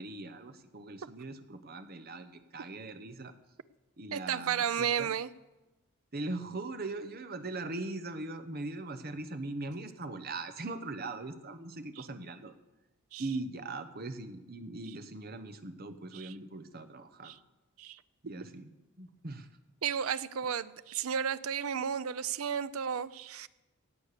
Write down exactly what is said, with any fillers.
algo así como que el sonido de su propaganda de helado, me cagué de risa. Y Está la para chica, meme. te lo juro, yo, yo me maté la risa, me dio, me dio demasiada risa a mí. Mi amiga está volada, está en otro lado, yo estaba no sé qué cosa mirando. Y ya, pues, y, y, y la señora me insultó, pues, obviamente porque estaba trabajando. Y así. Y así como, señora, estoy en mi mundo, lo siento.